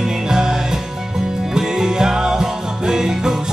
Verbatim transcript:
(no speech)